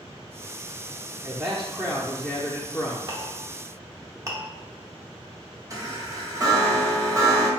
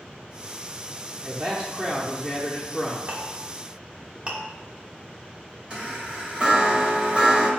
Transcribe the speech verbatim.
A vast crowd was gathered in front.